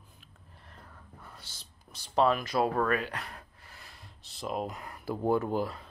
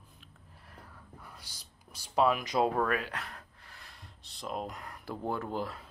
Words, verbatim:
sponge over it so the wood will